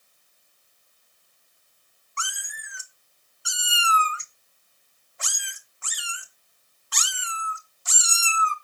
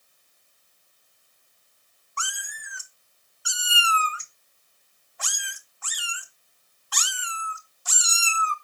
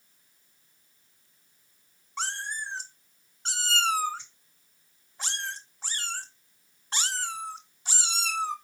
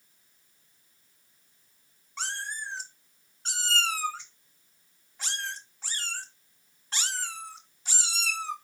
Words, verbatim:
(no speech)